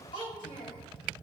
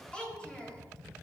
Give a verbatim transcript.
Enter.